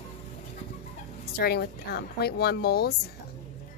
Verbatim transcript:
starting with um, zero point one moles